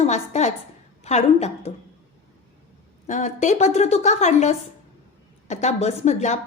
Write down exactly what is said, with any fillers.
वाचताच फाडून टाकतो. ते पत्र तू का फाडलंस? आता बसमधला